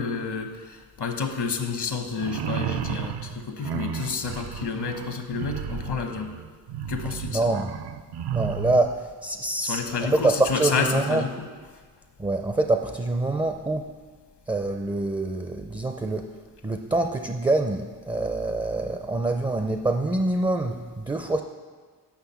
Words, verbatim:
Euh, par exemple, sur une distance de, je sais pas, je dis un truc au pif, mais deux cent cinquante kilomètres, trois cents kilomètres, on prend l'avion. Que penses-tu de ça? Non, non, là... Sur les trajets courts, si tu vois, ça reste un trajet. Ouais, en fait, à partir du moment où, euh, le, disons que le, le temps que tu gagnes euh, en avion n'est pas minimum deux fois